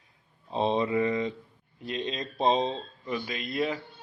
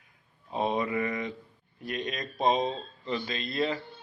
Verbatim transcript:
और ये एक पाव दही है